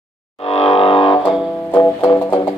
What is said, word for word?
(no speech)